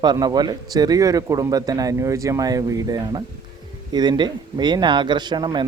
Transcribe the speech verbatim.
പറഞ്ഞ പോലെ ചെറിയൊരു കുടുംബത്തിന് അനുയോജ്യമായ വീടാണ്. ഇതിൻ്റെ മെയിൻ ആകർഷണം